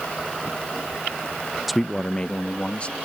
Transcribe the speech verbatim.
Sweetwater made only once.